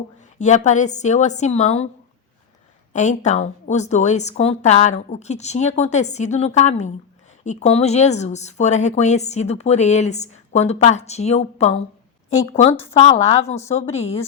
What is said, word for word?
e apareceu a Simão. Então, os dois contaram o que tinha acontecido no caminho e como Jesus fora reconhecido por eles quando partia o pão. Enquanto falavam sobre isso,